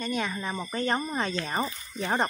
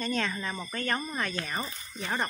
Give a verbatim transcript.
Cả nhà là một cái giống là dảo, dảo độc